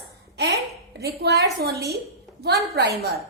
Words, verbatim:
and requires only one primer.